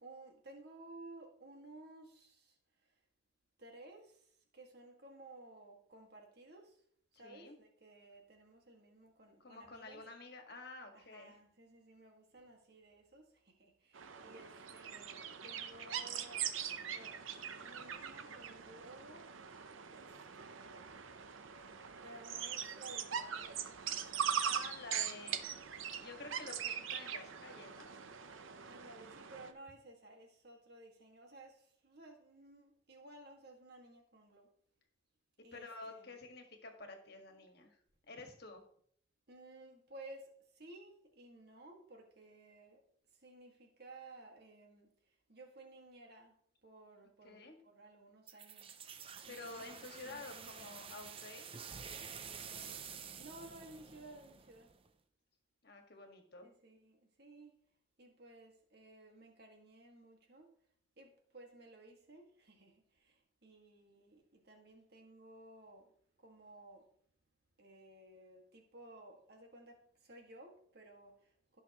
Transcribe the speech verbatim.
Um, tengo unos tres que son como compartidos, ¿sabes? Sí. De que tenemos el mismo con... Como con, con alguna amiga. Ah, ok. Ajá, sí, sí, sí, me gustan así de esos. Y este, es otro diseño, o sea, es, o sea, igual, o sea, es una niña con un globo. ¿Y pero este, qué significa para ti esa niña? ¿Eres tú? Mm, pues sí y no, porque significa, eh, yo fui niñera por, okay. por, por algunos años. ¿Pero en tu ciudad o como outside? No, no, en mi ciudad, en mi ciudad. Ah, qué bonito. Sí, sí. Y pues eh, me encariñé mucho y pues me lo hice y, y también tengo como eh, tipo, haz de cuenta, soy yo, pero